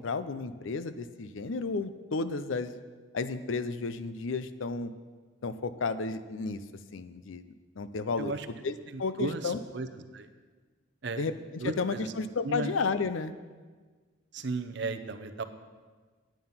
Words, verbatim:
encontrar alguma empresa desse gênero ou todas as as empresas de hoje em dia estão estão focadas nisso, assim, de não ter Eu valor? acho que Porque se tem for duas questão coisas aí. de É, repente é duas até uma coisas. questão de trocar de Uma área, né? Sim, é, então, então